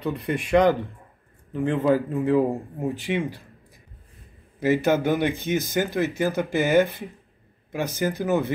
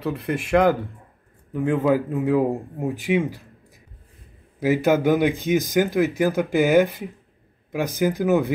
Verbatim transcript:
todo fechado no meu, no meu multímetro. Ele está dando aqui cento e oitenta P F para cento e noventa.